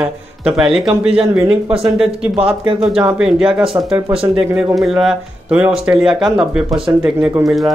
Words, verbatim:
तो पहले comparison winning percentage की बात करें तो जहाँ पे इंडिया का सत्तर परसेंट देखने को मिल रहा है तो वहीं ऑस्ट्रेलिया का नब्बे परसेंट देखने को मिल रहा है।